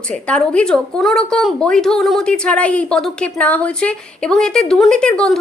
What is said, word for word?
তার অভিযোগ কোনো রকম বৈধ অনুমতি ছাড়াই এই পদক্ষেপ নেওয়া হয়েছে এবং এতে দুর্নীতির গন্ধ